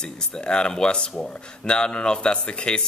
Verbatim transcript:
that Adam West wore. Now, I don't know if that's the case